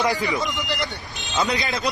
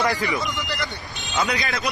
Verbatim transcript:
কোথায় ছিল আপনার গাড়িটা?